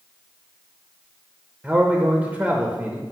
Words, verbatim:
How are we going to travel, Feeny?